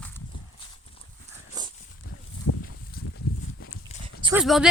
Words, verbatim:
C'est quoi ce bordel?